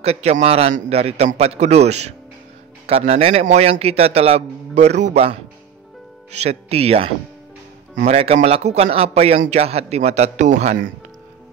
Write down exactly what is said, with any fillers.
kecemaran dari tempat kudus, karena nenek moyang kita telah berubah setia. Mereka melakukan apa yang jahat di mata Tuhan,